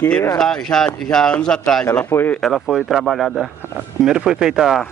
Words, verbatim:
Que já, já, já há anos atrás. Ela, né? foi, ela foi trabalhada, primeiro foi feita